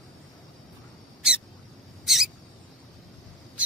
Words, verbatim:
(no speech)